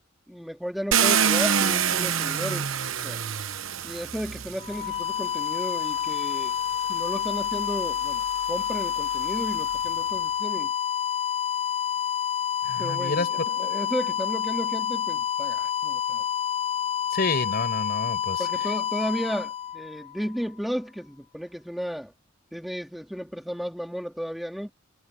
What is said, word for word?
mejor ya no puedo jugar sin los seguidores. O sea, y eso de que están haciendo su propio contenido y que si no lo están haciendo, bueno, compran el contenido y lo están haciendo otros streaming. Pero güey, por... eso de que están bloqueando gente, pues está gasto, o sea. Sí, no, no, no, pues. Porque to todavía eh, Disney Plus, que se supone que es una Disney es, es una empresa más mamona todavía, ¿no?